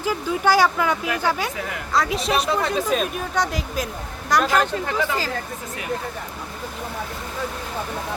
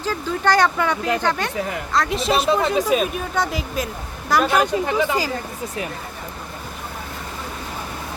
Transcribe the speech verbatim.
যে দুইটাই আপনারা পেয়ে যাবেন। আগে শেষ পর্যন্ত ভিডিওটা দেখবেন, দামটাও কিন্তু সেম।